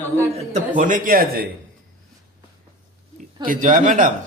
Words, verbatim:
তো ফোনে কে আছে? কে জয়া ম্যাডাম?